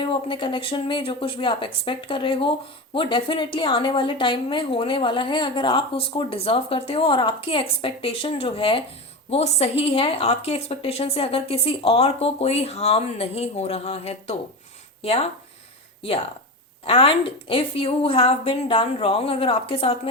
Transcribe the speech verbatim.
हो अपने कनेक्शन में, जो कुछ भी आप एक्सपेक्ट कर रहे हो वो डेफिनेटली आने वाले टाइम में होने वाला है, अगर आप उसको डिजर्व करते हो और आपकी एक्सपेक्टेशन जो है वो सही है, आपकी एक्सपेक्टेशन से अगर किसी और को कोई हार्म नहीं हो रहा है तो, या या and if you have been done wrong, अगर आपके साथ में